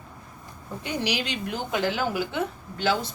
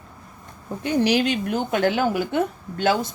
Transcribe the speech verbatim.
okay, navy blue கலரில் உங்களுக்கு blouse